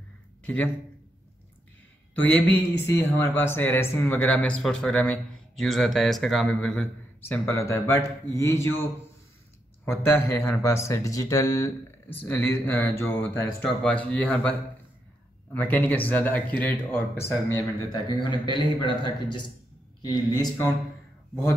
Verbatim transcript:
ठीक है। तो ये भी इसी हमारे पास है रेसिंग वगैरह में, स्पोर्ट्स वगैरह में यूज़ होता है। इसका काम भी बिल्कुल सिंपल होता है। बट ये जो होता है हमारे पास डिजिटल जो होता है स्टॉप वॉच, ये हमारे पास मैकेनिकल से ज़्यादा एक्यूरेट और प्रिसाइज मेजरमेंट देता है, क्योंकि हमने पहले ही पढ़ा था कि जिसकी लीस्ट काउंट बहुत